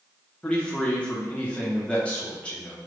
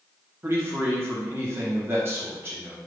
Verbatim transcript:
pretty free from anything of that sort, you know.